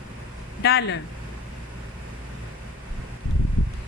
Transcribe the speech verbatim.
Dollar.